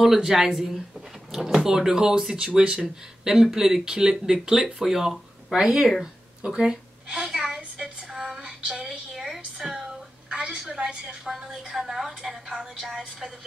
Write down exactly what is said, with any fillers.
apologizing for the whole situation. Let me play the clip, the clip for y'all right here, okay? Hey guys, it's um Jada here. So I just would like to formally come out and apologize for the